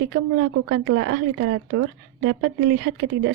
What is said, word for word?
Jika melakukan telaah literatur, dapat dilihat ketidak